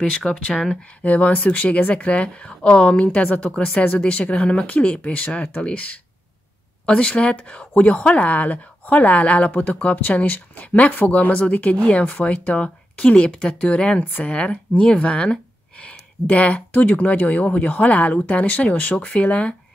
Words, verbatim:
belépés kapcsán van szükség ezekre a mintázatokra, szerződésekre, hanem a kilépés által is. Az is lehet, hogy a halál, halál állapotok kapcsán is megfogalmazódik egy ilyenfajta kiléptető rendszer, nyilván, de tudjuk nagyon jól, hogy a halál után is nagyon sokféle